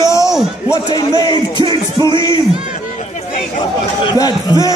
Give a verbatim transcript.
know what they made kids believe? That this